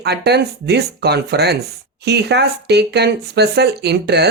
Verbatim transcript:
attends this conference. He has taken special interest